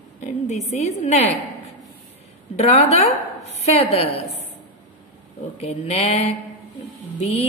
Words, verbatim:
and this is neck. Draw the feathers. Okay, neck, beak.